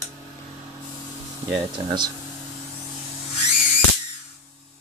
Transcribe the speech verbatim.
Yeah, it has.